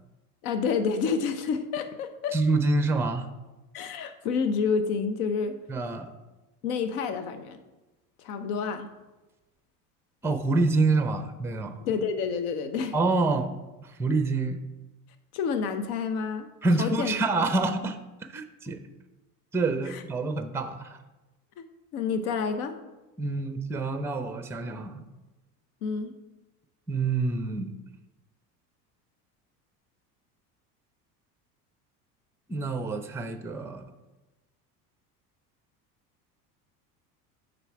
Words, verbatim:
啊，对对对对对，鸡肉精是吗？不是植物精，就是这个那一派的，反正差不多啊。哦，狐狸精是吗？那种对对对对对对对，哦，狐狸精这么难猜吗？很抽好简单。象啊，姐，这这脑洞很大。那你再来一个。嗯，行，那我想想啊，嗯，嗯，那我猜一个，